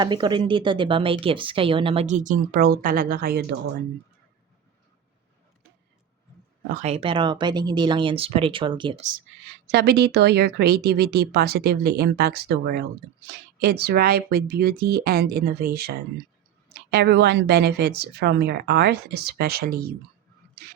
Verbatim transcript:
Sabi ko rin dito, 'di ba, may gifts kayo na magiging pro talaga kayo doon. Okay, pero pwedeng hindi lang yan spiritual gifts. Sabi dito, your creativity positively impacts the world. It's ripe with beauty and innovation. Everyone benefits from your art, especially you.